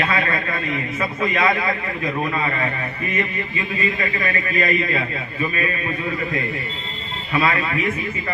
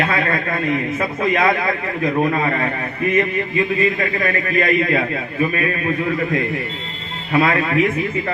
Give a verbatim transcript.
यहाँ रहता नहीं है। सबको याद करके मुझे रोना आ रहा है कि ये युद्ध जीत करके मैंने किया ही क्या। जो मेरे बुजुर्ग थे, हमारे भीष्म पिता